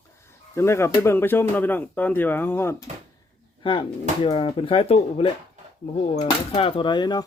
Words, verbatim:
จังได้กลับไปเบิ่งไปชมเนาะพี่น้องตอนที่ว่าฮอดห้านที่ว่าเพิ่นขายตู้พุ่นแหละบ่ฮู้ว่าราคาเท่าไรเนาะ